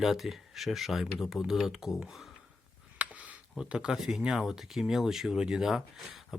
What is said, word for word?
Дати ще шайбу додаткову. От така фігня, от такі мелочі вроді, да? А